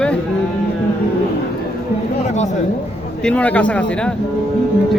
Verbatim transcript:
তিন মনের কাছাকাছি না?